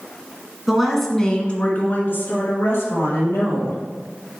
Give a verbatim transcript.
The last named were going to start a restaurant in Nome.